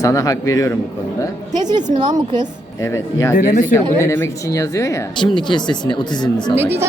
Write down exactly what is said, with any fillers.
Sana hak veriyorum bu konuda. Tetris mi lan bu kız? Evet. Ya gerizekalı bu denemek için yazıyor ya. Şimdi kes sesini, otizmli salak. Ne diyeceğim?